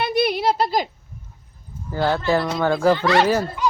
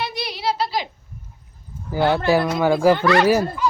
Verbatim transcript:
અત્યારે અમારો ગફરી રહ્યો ને